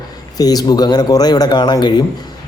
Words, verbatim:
Facebook, അങ്ങനെ കുറേ ഇവിടെ കാണാൻ കഴിയും.